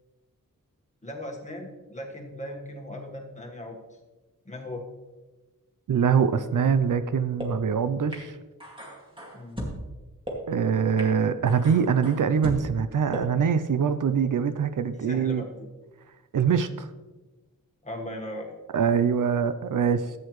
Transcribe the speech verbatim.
له أسنان لكن لا يمكنه أبدا أن يعض. ما هو؟ له أسنان لكن ما بيعضش. مم. آه أنا دي أنا دي تقريبا سمعتها، أنا ناسي برضو دي إجابتها دي كانت سهلة إيه. بقى. المشط. الله ينور. أيوة ماشي.